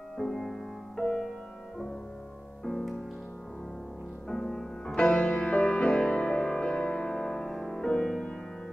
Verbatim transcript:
(no speech)